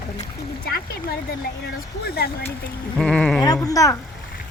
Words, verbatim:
இது ஜாக்கெட் மாதிரி தெரியல, என்னோட ஸ்கூல் பேக் மாதிரி தெரியும். எனக்கும் தான்.